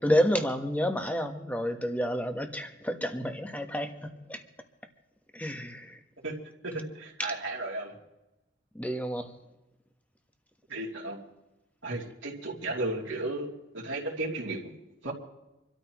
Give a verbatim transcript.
Tôi đếm được mà ông nhớ mãi không? Rồi từ giờ là bà chậm, bà chậm mẹ hai tháng. Hai tháng rồi không? Điên không không? Điên thật không? Ê, cái chuột trả lương kiểu tôi thấy nó kém chuyên nghiệp.